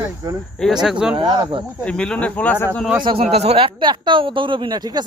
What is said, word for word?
এই আছে একজন, এই মিলনের পোলা আছে একজন, আছে একজন, একটা একটাও দৌড়বি না, ঠিক আছে?